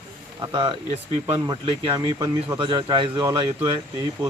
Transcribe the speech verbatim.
आता S P पण म्हटले की आम्ही पण मी स्वतः चाळीसगावला येतोय, तेही पोच